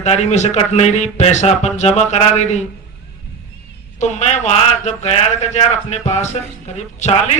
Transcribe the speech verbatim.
दारी में से कट नहीं रही, पैसा अपन जमा करा रही नहीं। तो मैं वहां जब गया यार अपने पास करीब चालीस